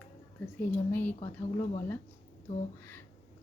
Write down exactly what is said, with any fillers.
তো সেই জন্য এই কথাগুলো বলা। তো